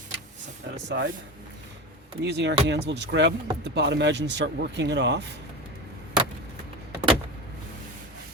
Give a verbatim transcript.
Set that aside. And using our hands, we'll just grab the bottom edge and start working it off.